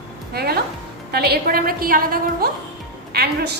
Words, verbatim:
হয়ে গেল। তাহলে এরপরে আমরা কি আলাদা করব, অ্যান্ড্রোসিন।